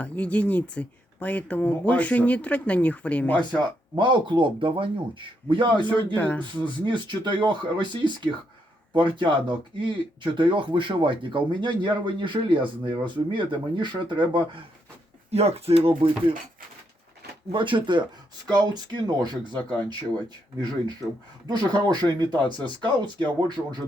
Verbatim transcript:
единицы. Поэтому ну, больше Ася, не трать на них время. Ася, мав клоп да вонюч. Я ну, сьогодні да. зніс чотирьох російських портянок і чотирьох вишиватників. У мене нерви не железні, розумієте? Мені ще треба, як це робити? Бачите, скаутський ножик заканчивать, між іншим. Дуже хороша імітація скаутський, а от же он же